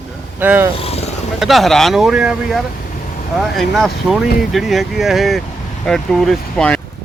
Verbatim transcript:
ਮੈਂ ਤਾਂ ਹੈਰਾਨ ਹੋ ਰਿਹਾ ਵੀ ਯਾਰ ਇੰਨਾ ਸੋਹਣੀ ਜਿਹੜੀ ਹੈਗੀ ਇਹ ਟੂਰਿਸਟ ਪੁਆਇੰਟ